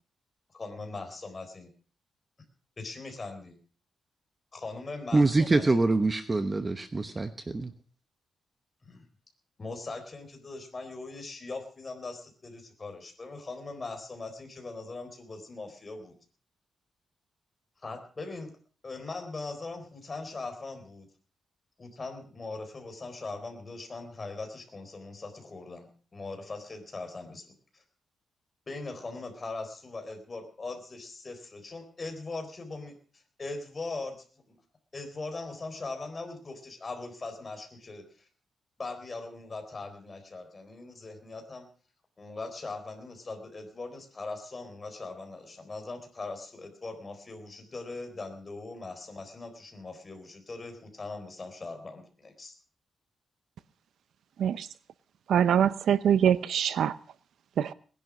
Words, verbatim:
خانم مهسا متین. به چی میخندی؟ خانم مهسا موزیک تو برو گوش کن داداش، مسکن مسکن که داداش من یهو یه شیاف میدم دستت بری تو کارش. ببین خانم مهسا متین که به نظرم تو بازی مافیا بود. حد ببین من به نظرم هوتن شهروند بود. هوتن معارفه واسم شهروند بود داداش. من حقیقتش کنسه مونست خوردم. معارفت خیلی ترتمیز بود. بین خانم پرستو و ادوارد آدزش صفره، چون ادوارد که با می... ادوارد ادوارد هم واسم شهروند نبود گفتش ابوالفضل مشکوکه، بقیه رو اونقدر تحلیل نکرد. یعنی این ذهنیت هم اونقدر شهروندی نسبت به ادوارد نیست. پرستو هم اونقدر شهروند نداشتم. به نظرم تو پرستو ادوارد مافیا وجود داره. دنلو و مهسا متین هم توشون مافیا وجود داره. هوتن هم واسم شهروند بود. نکست. مرسی. با علامت سه دو یک شب.